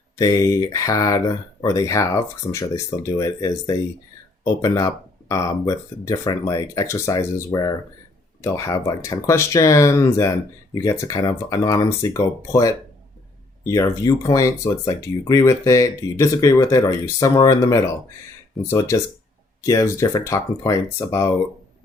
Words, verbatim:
they had, or they have, because I'm sure they still do it, is they open up um, with different like exercises where they'll have like ten questions and you get to kind of anonymously go put your viewpoint. So it's like, do you agree with it? Do you disagree with it? Or are you somewhere in the middle? And so it just gives different talking points about